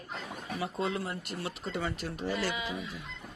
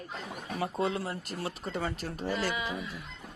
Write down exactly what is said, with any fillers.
మా కోళ్ళు మంచి ముత్తుకుంటే మంచిగా ఉంటుందా లేకపోతే మంచిగా